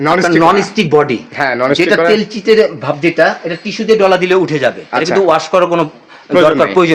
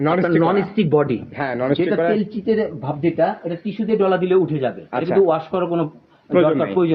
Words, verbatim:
non stick body, হ্যাঁ যেটা তেল চিতের ভাব, যেটা এটা টিস্যু দিয়ে ডলা দিলে উঠে যাবে, কিন্তু ওয়াশ করার কোনো দরকার প্রয়োজন